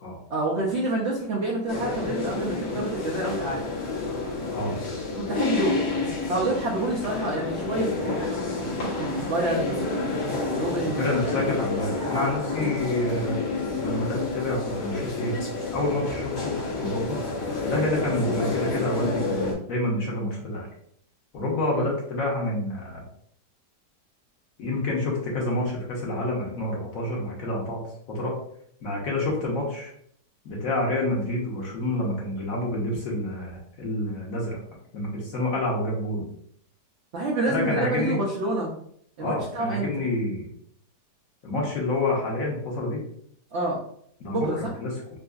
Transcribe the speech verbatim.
اه اه وكان في ليفاندوسكي كان بيعمل كده حركه غريبه قبل ما يجيب ضربه الجزاء الاول تعالى. اه متحيز فهو دول حببوني الصراحه يعني شويه شويه كده بتسجل مع نفسي لما بدات اتابع اول ماتش ده كده كان كده كده والدي دايما بيشجع ماتشات الاهلي. اوروبا بدات اتابعها من يمكن شفت كذا ماتش في كاس العالم ألفين وأربعتاشر، بعد كده قطعت فتره، بعد كده شفت الماتش بتاع ريال مدريد وبرشلونه لما كانوا بيلعبوا باللبس الازرق لما كريستيانو قلع وجاب جول. صحيح بالنسبه لريال مدريد وبرشلونه الماتش بتاعهم عجبني. الماتش اللي هو حاليا الفتره دي اه بكره صح؟